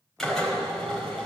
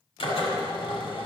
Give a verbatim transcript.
(no speech)